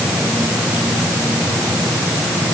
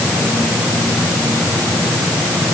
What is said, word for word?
(no speech)